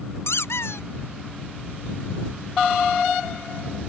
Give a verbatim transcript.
(no speech)